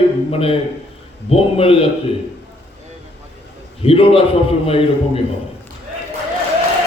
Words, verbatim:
মানে বোম মেরে যাচ্ছে, হিরোরা সবসময় এরকমই হয়।